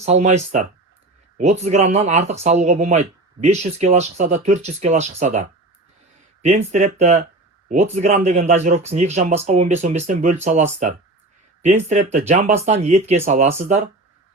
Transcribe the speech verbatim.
салмайсыздар. отыз граммнан артық салуға болмайды. бес жүз кило шықса да, төрт жүз кило шықса да. Пенстрепті отыз грамм деген дозировкасын екі жамбасқа он бес он бестен бөліп саласыздар. Пенстрепті жамбастан етке саласыздар.